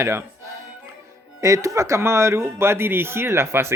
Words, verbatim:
Y Túpac Amaru va a dirigir la fase